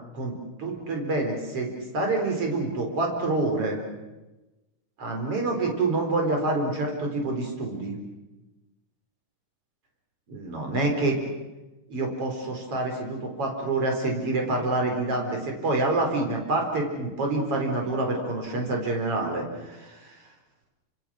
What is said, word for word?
con tutto il bene, se stare lì seduto quattro ore, a meno che tu non voglia fare un certo tipo di studi, non è che io posso stare seduto quattro ore a sentire parlare di Dante, se poi alla fine, a parte un po' di infarinatura per conoscenza generale,